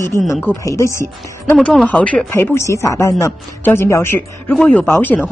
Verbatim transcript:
一定能够赔得起。那么撞了豪车赔不起咋办呢？交警表示，如果有保险的话